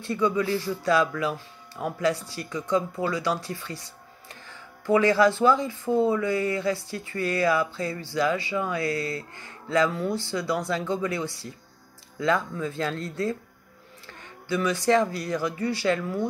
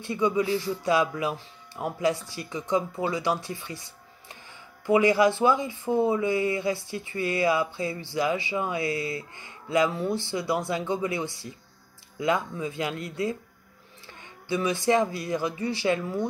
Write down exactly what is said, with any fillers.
Petit gobelet jetable en plastique comme pour le dentifrice. Pour les rasoirs, il faut les restituer après usage et la mousse dans un gobelet aussi. Là me vient l'idée de me servir du gel mousse